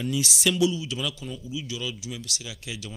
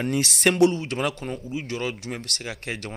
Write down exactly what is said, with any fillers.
ni symbole jamana kono ulu joro jume be se ka kɛ jamana